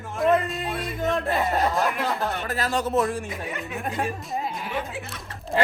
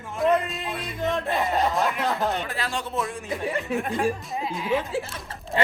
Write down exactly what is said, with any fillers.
ഞാൻ നോക്കുമ്പോ ഒഴുകുന്നു.